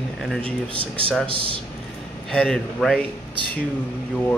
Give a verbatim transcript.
energy of success headed right to your